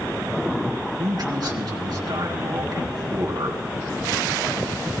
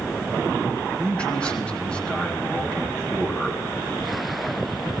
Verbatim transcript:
Who drinks into this diabolical porter?